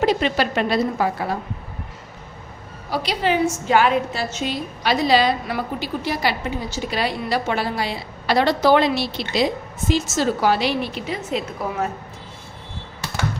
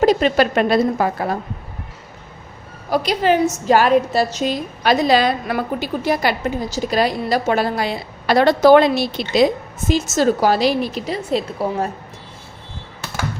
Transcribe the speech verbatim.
எப்படி ப்ரிப்பேர் பண்ணுறதுன்னு பார்க்கலாம். ஓகே ஃப்ரெண்ட்ஸ், ஜார் எடுத்தாச்சு. அதில் நம்ம குட்டி குட்டியாக கட் பண்ணி வச்சுருக்கிற இந்த புடலங்காயம், அதோட தோலை நீக்கிட்டு சீட்ஸ் இருக்கும் அதையும் நீக்கிட்டு சேர்த்துக்கோங்க.